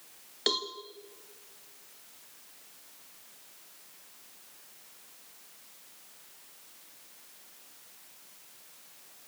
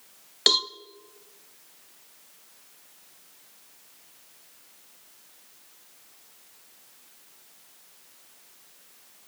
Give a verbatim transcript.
(no speech)